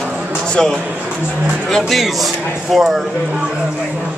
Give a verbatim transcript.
So we have these for